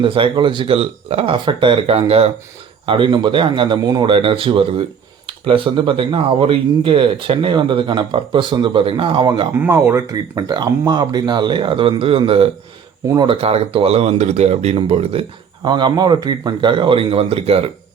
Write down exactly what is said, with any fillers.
இந்த psychological affect ஆகிருக்காங்க அப்படின்னும் போதே அங்கே அந்த மூணோட எனர்ஜி வருது. ப்ளஸ் வந்து பார்த்திங்கன்னா அவர் இங்கே சென்னை வந்ததுக்கான பர்பஸ் வந்து பார்த்திங்கன்னா அவங்க அம்மாவோட ட்ரீட்மெண்ட்டு. அம்மா அப்படின்னாலே அது வந்து அந்த மூணோட காரகத்துவலை வந்துடுது அப்படின்னும் பொழுது அவங்க அம்மாவோட ட்ரீட்மெண்ட்காக அவர் இங்கே வந்திருக்காரு.